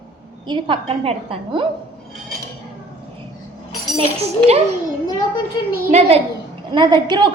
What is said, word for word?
ఇది పక్కన పెడతాను. నెక్స్ట్ నా దగ్గర నా దగ్గర